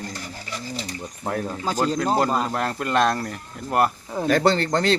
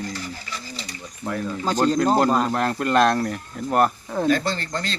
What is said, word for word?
นี่บดไฟเลยบดเป็นบนบางเป็นลางนี่เห็นบ่ไหนเบิ้งอีกบ่มี